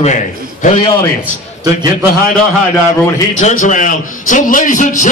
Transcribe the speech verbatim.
And the audience to get behind our high diver when he turns around. So ladies and gentlemen,